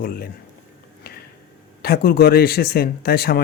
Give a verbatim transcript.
করলেন। ঠাকুর ঘরে এসেছেন, তাই সামান্য